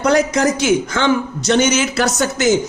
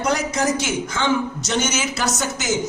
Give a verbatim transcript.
Apply करके हम generate कर सकते हैं।